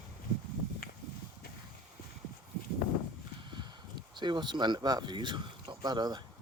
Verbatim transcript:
See what's meant about views, not bad are they?